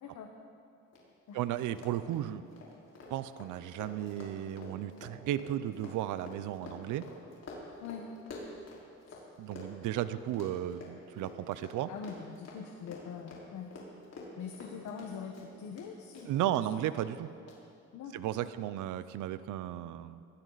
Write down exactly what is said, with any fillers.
D'accord. Et on a et pour le coup, je pense qu'on n'a jamais ou on a eu très peu de devoirs à la maison en anglais. Ouais. Donc déjà du coup, heu, tu l'apprends pas chez toi. Ah oui, du coup, tu pouvais pas ouais. Mais est-ce que tes parents, ils auraient pu t'aider si Non, en anglais, pas du tout. C'est Non? pour ça qu'ils m'ont, heu, qu'ils m'avaient pris un